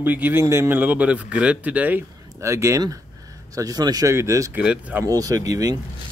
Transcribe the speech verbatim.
We're giving them a little bit of grit today again, so I just want to show you this grit I'm also giving.